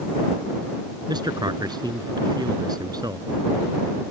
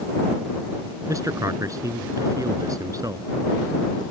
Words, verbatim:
Mister Crocker seemed to feel this himself.